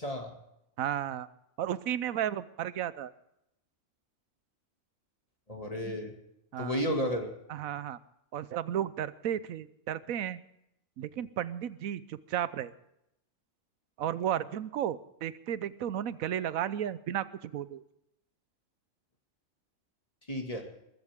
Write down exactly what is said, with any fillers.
अच्छा। हाँ, और उसी में वह मर गया था। अरे, तो वही हाँ होगा फिर। हाँ हाँ, और सब लोग डरते थे, डरते हैं, लेकिन पंडित जी चुपचाप रहे। और वो अर्जुन को देखते देखते उन्होंने गले लगा लिया बिना कुछ बोले। ठीक है।